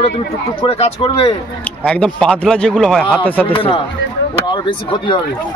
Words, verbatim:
তুমি টুকটুক করে কাজ করবে, একদম পাতলা যেগুলো হয় হাতের সাথে আরো বেশি ক্ষতি হবে।